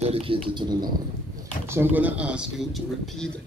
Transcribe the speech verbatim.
dedicated to the Lord. So I'm going to ask you to repeat